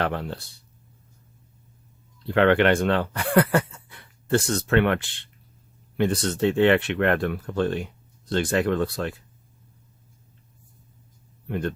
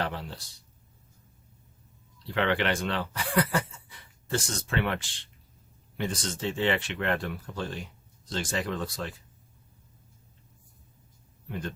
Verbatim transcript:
on this. You probably recognize him now. This is pretty much, I mean, this is, they, they actually grabbed him completely. This is exactly what it looks like. I mean, the,